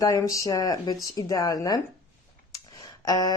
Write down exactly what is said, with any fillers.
wydają się być idealne.